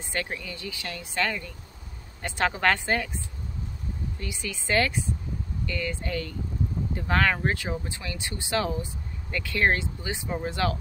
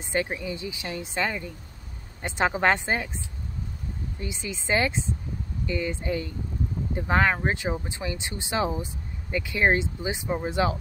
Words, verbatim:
Sacred Energy Exchange Saturday. Let's talk about sex. So you see, sex is a divine ritual between two souls that carries blissful results.